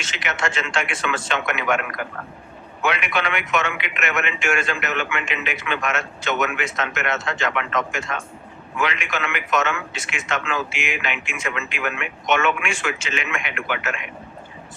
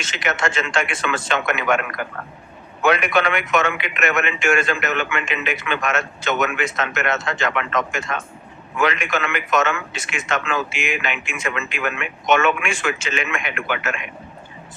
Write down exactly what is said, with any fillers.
उद्देश्य क्या था? जनता की समस्याओं का निवारण करना। वर्ल्ड इकोनॉमिक फोरम की travel and tourism development index में भारत चौवनवें स्थान पे रहा था, जापान टॉप पे था। वर्ल्ड इकोनॉमिक फोरम जिसकी स्थापना होती है नाइनटीन सेवेंटी वन में, कोलोग्नी स्विट्जरलैंड में हेडक्वार्टर है।